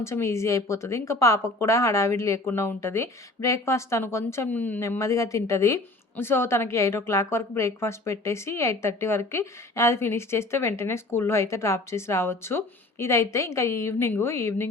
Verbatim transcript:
కొంచెం ఈజీ అయిపోతుంది. ఇంకా పాపకు కూడా హడావిడి లేకుండా ఉంటుంది. బ్రేక్ఫాస్ట్ తను కొంచెం నెమ్మదిగా తింటుంది. సో తనకి ఎయిట్ ఓ క్లాక్ వరకు బ్రేక్ఫాస్ట్ పెట్టేసి ఎయిట్ థర్టీ వరకు అది ఫినిష్ చేస్తే వెంటనే స్కూల్లో అయితే డ్రాప్ చేసి రావచ్చు. ఇదైతే ఇంకా ఈవినింగ్ ఈవినింగ్